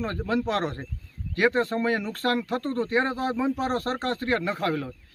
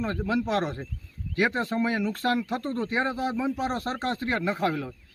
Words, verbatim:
મનપારો છે. જે તે સમયે નુકસાન થતું હતું ત્યારે તો આ મનપારો સરકારશ્રીએ નખાવેલો.